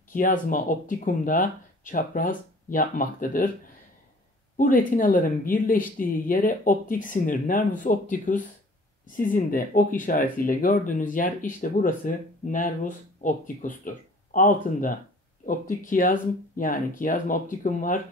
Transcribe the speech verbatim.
Kiasma optikumda çapraz yapmaktadır. Bu retinaların birleştiği yere optik sinir, nervus opticus, sizin de ok işaretiyle gördüğünüz yer işte burası nervus opticus'tur. Altında optik kiazm yani kiazma optikum var.